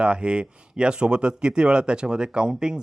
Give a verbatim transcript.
आहे, यासोबतच किती वेळा त्याच्यामध्ये काउंटिंग